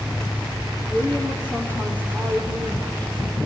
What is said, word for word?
William sometimes married Lee.